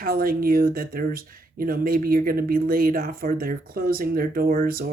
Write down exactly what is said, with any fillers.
telling you that there's, you know, maybe you're going to be laid off or they're closing their doors, or